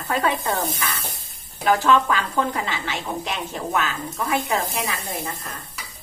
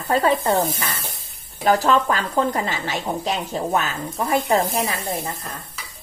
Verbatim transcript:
ค่อยๆเติมค่ะเราชอบความข้นขนาดไหนของแกงเขียวหวานก็ให้เติมแค่นั้นเลยนะคะ